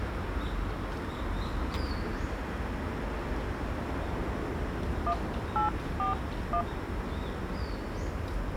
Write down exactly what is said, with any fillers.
(no speech)